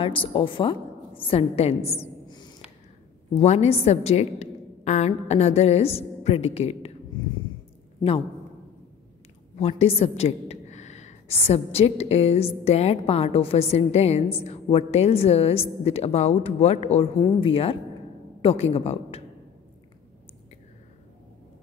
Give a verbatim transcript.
parts of a sentence. One is subject and another is predicate. Now, what is subject? Subject is that part of a sentence what tells us that about what or whom we are talking about.